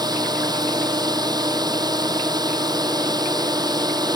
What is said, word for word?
(no speech)